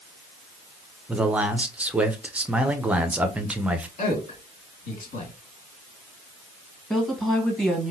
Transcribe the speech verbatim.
With a last, swift, smiling glance up into my... Oh, he explained. Fill the pie with the onion.